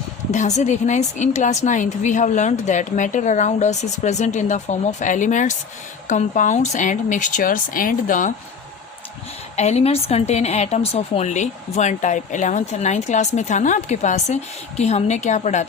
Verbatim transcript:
ध्यान से देखना है। In class ninth we have learned that matter around us is present in the form of elements, compounds and mixtures and the elements contain atoms of only one type. Eleventh ninth class में था ना आपके पास कि हमने क्या पढ़ा